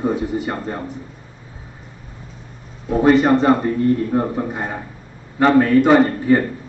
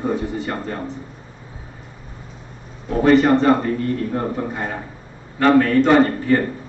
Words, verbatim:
课就是像这样子，我会像这样零一零二分开来，那每一段影片